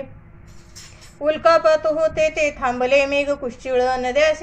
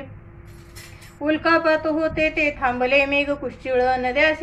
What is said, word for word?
उल्कापात होते ते थांबले मेघ कुश्चिळ नद्या